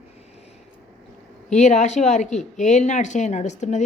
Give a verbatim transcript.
ఈ రాశి వారికి ఏలినాటి శని నడుస్తున్నది.